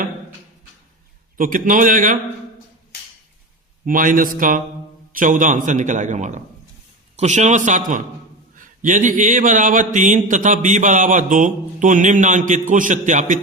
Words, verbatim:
तो कितना हो जाएगा, माइनस का चौदह आंसर निकल आएगा हमारा। क्वेश्चन नंबर सातवां, यदि a बराबर तीन तथा b बराबर दो तो निम्नांकित को सत्यापित